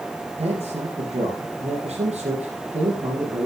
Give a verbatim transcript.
That's not the job. Now for some search, click on the